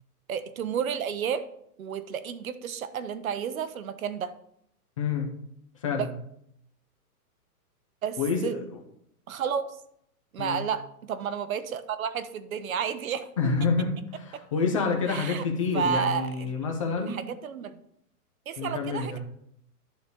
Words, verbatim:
آه، تمر الايام وتلاقيك جبت الشقه اللي انت عايزها في المكان ده. امم. فعلا. وايه بس س- خلاص. ما مم. لا، طب ما انا ما بقتش اسعد واحد في الدنيا عادي يعني. وقيس على كده حاجات كتير، يعني مثلا. فالحاجات الم... قيس قولي على كده كملي حاجات كده.